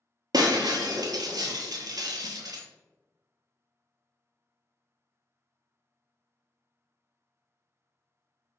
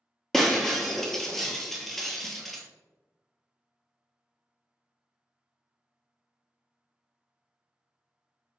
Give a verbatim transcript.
(no speech)